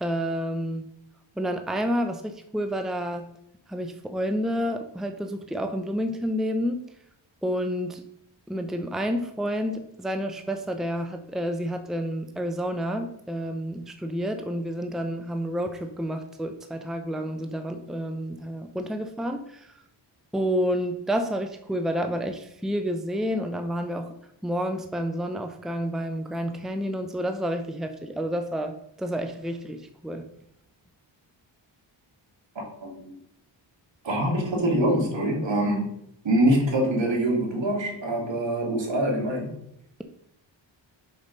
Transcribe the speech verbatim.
Ähm, und dann einmal, was richtig cool war, da habe ich Freunde halt besucht, die auch in Bloomington leben. Und mit dem einen Freund, seine Schwester, der hat, äh, sie hat in Arizona ähm, studiert und wir sind dann, haben einen Roadtrip gemacht, so zwei Tage lang und sind da ran- ähm, äh, runtergefahren. Und das war richtig cool, weil da hat man echt viel gesehen und dann waren wir auch morgens beim Sonnenaufgang beim Grand Canyon und so. Das war richtig heftig. Also das war, das war echt richtig, richtig cool. Ähm, Da habe ich tatsächlich auch eine Story. Ähm, nicht gerade in der Region, wo du warst, aber U S A allgemein.